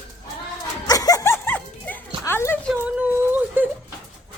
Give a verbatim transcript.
आलं सोनू